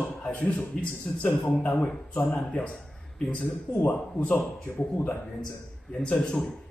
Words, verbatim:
海巡署已指示政风单位专案调查，秉持勿往勿送、绝不护短原则，严正处理。